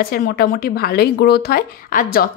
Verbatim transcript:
গাছের মোটামুটি ভালোই গ্রোথ হয় আর যত্ন